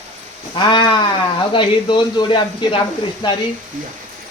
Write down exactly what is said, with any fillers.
हा हो का, ही दोन जोडे आमची रामकृष्णारी